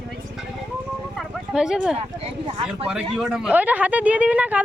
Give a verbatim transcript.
হয়েছে তো ওইটা হাতে দিয়ে দিবি না।